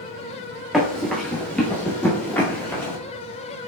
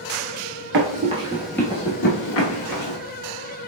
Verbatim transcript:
(no speech)